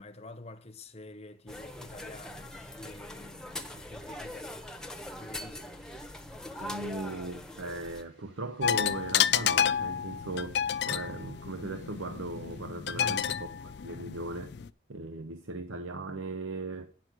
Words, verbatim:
Hai trovato qualche serie T V? Eh, purtroppo in realtà no, nel senso, eh, come ti ho detto, guardo, guardo veramente poco la televisione, e di serie italiane